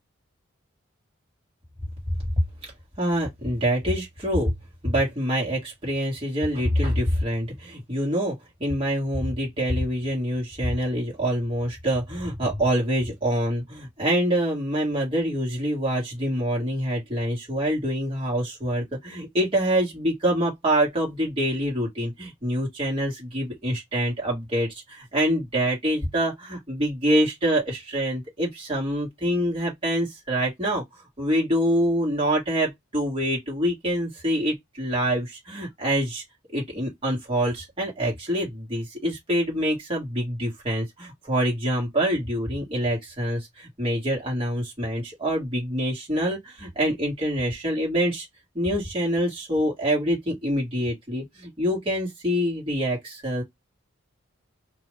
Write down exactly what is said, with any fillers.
Uh, that is true, but my experience is a little different. You know, in my home, the television news channel is almost uh, uh, always on, and uh, my mother usually watch the morning headlines while doing housework. It has become a part of the daily routine. News channels give instant updates, and that is the biggest uh, strength. If something happens right now, we do not have to wait. We can see it live as it in unfolds, and actually this speed makes a big difference. For example, during elections, major announcements, or big national and international events, news channels show everything immediately. You can see reactions,